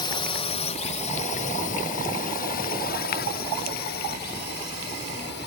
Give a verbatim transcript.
(no speech)